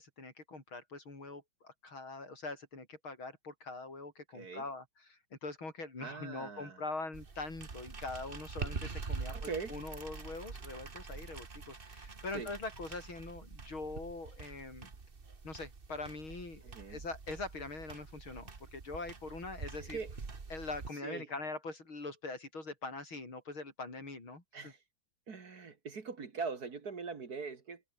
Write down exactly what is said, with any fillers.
se tenía que comprar, pues, un huevo a cada o sea, se tenía que pagar por cada huevo que Okey. compraba. Entonces, como que no no Ah. compraban tanto, y cada uno solamente se comía, pues, Okey. uno o dos huevos revueltos ahí, revolticos. Pero Sí. entonces la cosa siendo, yo, em, no sé, para mí Ujú. esa esa pirámide no me funcionó, porque yo ahí por una es Es decir, que en la comida sí. americana era, pues, los pedacitos de pan así, no, pues, el pan de mil, ¿no? Es que complicado, o sea, yo también la miré, es que